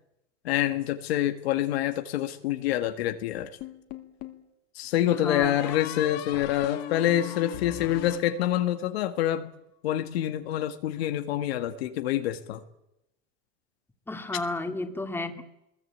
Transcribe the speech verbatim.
And जब से college में आया तब से बस स्कूल की याद आती रहती है यार। सही होता था यार, हाँ ड्रेसेस वगैरह पहले सिर्फ ये सिविल ड्रेस का इतना मन होता था, पर अब कॉलेज की यूनिफॉर्म मतलब स्कूल की यूनिफॉर्म ही याद आती है कि वही बेस्ट था। हाँ, ये तो है।